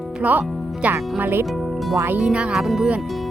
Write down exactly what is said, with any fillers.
เพราะจากเมล็ดไว้นะคะเพื่อนๆ